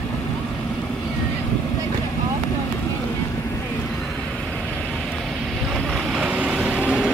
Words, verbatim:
(no speech)